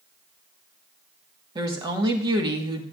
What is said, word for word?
There's only beauty who